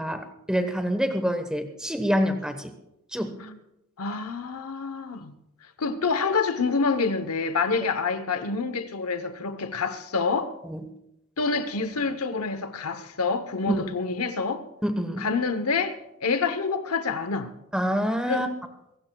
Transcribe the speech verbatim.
아 를 가는데 그건 이제 십이 학년까지 쭉. 아. 그럼 또 한 가지 궁금한 게 있는데 만약에 아이가 인문계 쪽으로 해서 그렇게 갔어. 어. 또는 기술 쪽으로 해서 갔어. 부모도 음. 동의해서 음음. 갔는데 애가 행복하지 않아. 아. 그럼